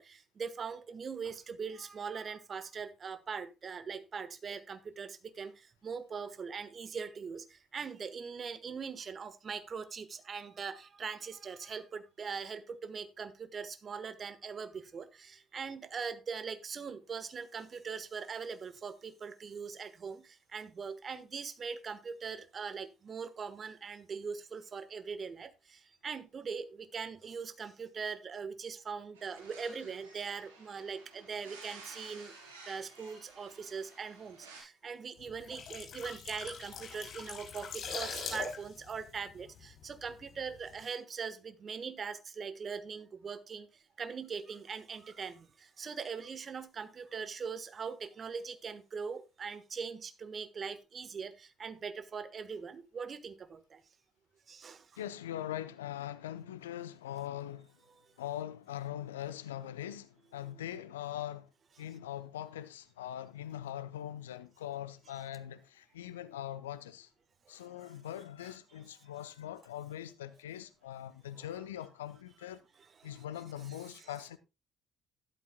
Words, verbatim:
They found new ways to build smaller and faster uh, part uh, like parts, where computers became more powerful and easier to use. And the in- invention of microchips and uh, transistors helped uh, helped to make computers smaller than ever before. And uh, the, like soon personal computers were available for people to use at home and work, and this made computer uh, like more common and useful for everyday life. And today we can use computer uh, which is found uh, everywhere. They are uh, like there we can see in uh, schools, offices and homes. And we evenly even carry computers in our pocket or smartphones or tablets. So computer helps us with many tasks like learning, working, communicating and entertainment. So the evolution of computer shows how technology can grow and change to make life easier and better for everyone. What do you think about that? Yes, you are right. Uh, computers all all around us nowadays, and they are in our pockets, are in our homes and cars, and even our watches. So, but this it was not always the case. Um, the journey of computer is one of the most fascinating